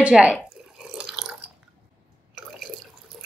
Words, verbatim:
जाए।